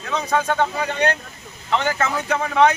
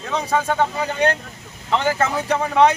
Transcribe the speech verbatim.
এবং সাংসদ আপনারা জানেন আমাদের কামরুজ্জামান ভাই